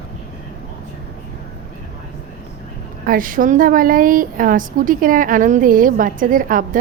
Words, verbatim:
আর সন্ধ্যাবেলায় স্কুটি কেনার আনন্দে বাচ্চাদের আবদার